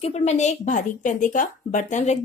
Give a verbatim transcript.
के ऊपर मैंने एक बारीक पैंदे का बर्तन रख